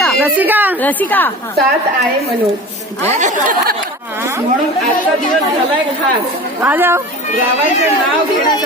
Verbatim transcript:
रसिका रसिका साथ आहे म्हणून म्हणून आजचा दिवस झालाय खास. रावायचं नाव घेण्यासाठी